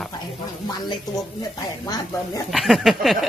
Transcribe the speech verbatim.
มันในตัวเนี่ยแตกมากตอนเนี้ย